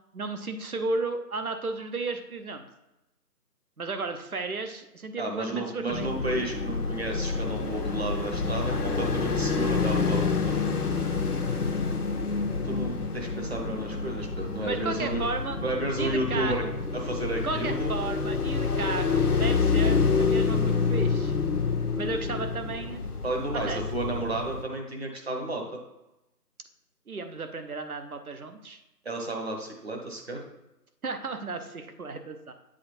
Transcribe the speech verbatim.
não me sinto seguro a andar todos os dias, por exemplo. Mas agora, de férias, sentia-me ah, completamente seguro. Mas num país que não conheces, que eu não do outro lado da estrada, é completamente seguro andar de volta. Tens que pensar melhor nas coisas, portanto, não é? Mas de qualquer um, forma, não é ver um youtuber carro, a fazer aquilo. De qualquer forma, ir de carro deve ser mesmo muito fixe. Mas eu gostava também. Além do mais, a tua namorada também tinha que estar de moto. Íamos aprender a andar de moto juntos. Ela sabe andar de bicicleta sequer? Andar de bicicleta, sabe?